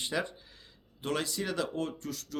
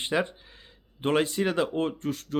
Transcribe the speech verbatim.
Dolayısıyla da o